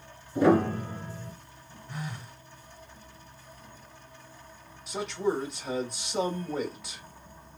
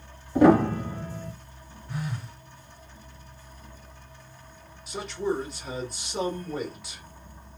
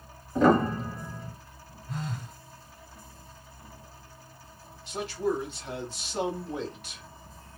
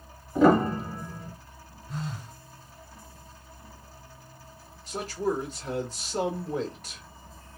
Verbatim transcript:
Such words had some weight.